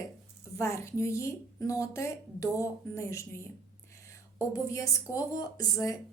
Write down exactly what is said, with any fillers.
верхньої ноти до нижньої. Обов'язково з